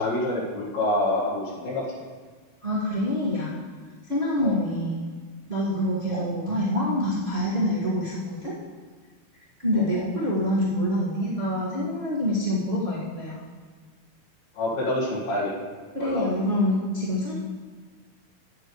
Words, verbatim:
자기 전에 볼까 하고 지금 생각 중이야. 아, 그래? 야, 생각나네. 나도 그거 계속, 아, 영화관 가서 봐야겠다 이러고 있었거든? 근데 넷플에 올라온 줄 몰랐네. 나 생각난 김에 지금 보러 가야겠다, 야. 아, 그래, 나도 지금 봐야겠다. 그래, 야, 얼른 우리 가봐. 그럼 지금 상,